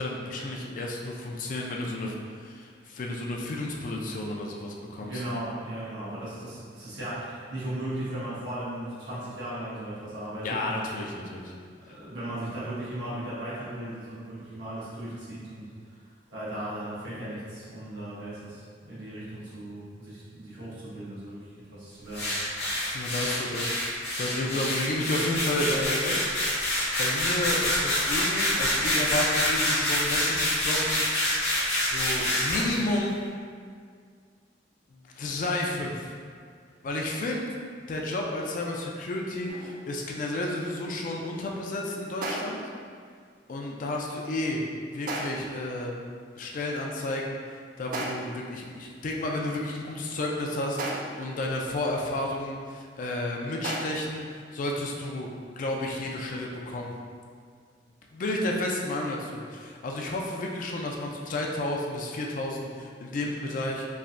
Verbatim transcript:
wahrscheinlich erst nur funktioniert, wenn du so eine, wenn du so eine Führungsposition oder sowas bekommst. Genau, ja, genau. Das, das, das ist ja nicht unmöglich, wenn man vor allem zwanzig Jahre lang so etwas arbeitet. Ja, natürlich, natürlich. Wenn man sich da wirklich immer wieder weiterbildet und wirklich immer alles durchzieht, und äh, da, da fehlt ja nichts. Und da äh, wäre es in die Richtung zu, sich, sich hochzubilden, so wirklich etwas zu lernen. Ja, das ist, glaube ich, wirklich auf jeden Fall bei mir ist das ähnlich, als ich erwarten habe, so Minimum drei, fünf. Weil ich finde, der Job als Cyber Security ist generell sowieso schon unterbesetzt in Deutschland. Und da hast du eh wirklich äh, Stellenanzeigen, da wo du wirklich, ich denke mal, wenn du wirklich ein gutes Zeugnis hast und deine Vorerfahrungen äh, mitstechen, solltest du, glaube ich, jede Stelle bekommen. Bin ich der festen Meinung dazu. Also ich hoffe wirklich schon, dass man zu dreitausend bis viertausend in dem Bereich